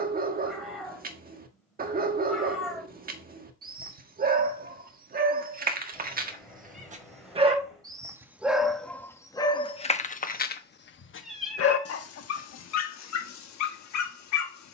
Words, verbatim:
(no speech)